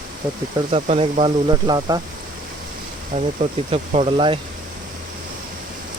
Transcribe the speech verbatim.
तो तिकडचा पण एक बांध उलटला होता आणि तो तिथं फोडलाय.